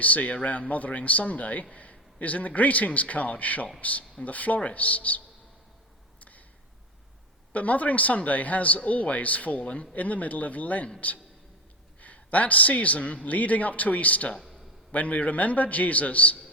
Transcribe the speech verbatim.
see around Mothering Sunday is in the greetings card shops and the florists. But Mothering Sunday has always fallen in the middle of Lent, that season leading up to Easter, when we remember Jesus